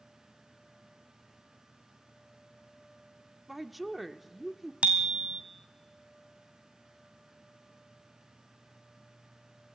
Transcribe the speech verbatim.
By George, you can.